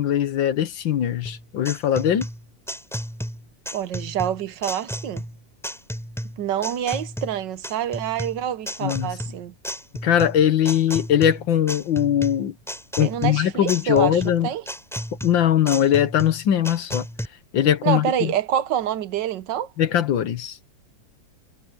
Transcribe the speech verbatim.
em inglês é The Sinners. Ouviu falar dele? Olha, já ouvi falar sim. Não me é estranho, sabe? Ah, eu já ouvi falar Nossa. assim. Cara, ele, ele é com o, com Tem no o Michael B. Netflix, eu acho, não Jordan. tem? Não, não, ele é, tá no cinema só. Ele é com Não, peraí, Michael é qual que é o nome dele, então? Pecadores.